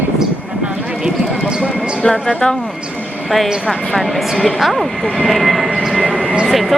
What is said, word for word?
เราจะต้องไปฝ่าฟันในชีวิตเอ้าถูกเลยเสร็จ